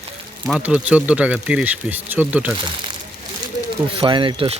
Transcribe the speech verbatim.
মাত্র চোদ্দো টাকা তিরিশ পিস, চোদ্দো টাকা। খুব ফাইন একটা